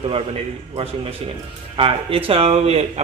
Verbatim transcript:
করতে পারবেন এই ওয়াশিং মেশিনে। আর এছাড়াও